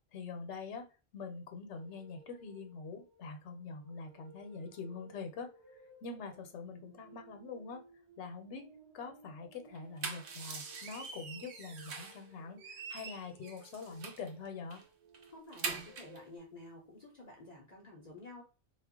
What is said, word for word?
Thì gần đây á, mình cũng thử nghe nhạc trước khi đi ngủ và công nhận là cảm thấy dễ chịu hơn thiệt á. Nhưng mà thật sự mình cũng thắc mắc lắm luôn á, là không biết có phải cái thể loại nhạc nào nó cũng giúp làm giảm căng thẳng hay là chỉ một số loại nhất định thôi vậy? Không phải là cái thể loại nhạc nào cũng giúp cho bạn giảm căng thẳng giống nhau.